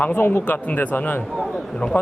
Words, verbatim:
방송국 같은 데서는 이런